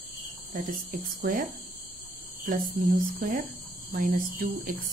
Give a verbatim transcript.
that is x square plus mu square minus two x